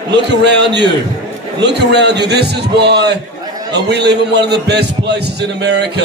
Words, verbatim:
Look around you. Look around you. This is why uh, we live in one of the best places in America.